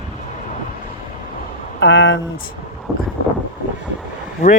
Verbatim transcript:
And really